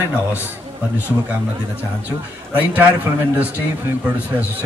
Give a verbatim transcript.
होस् भन्ने शुभकामना दिन चाहन्छु र entire film industry film producer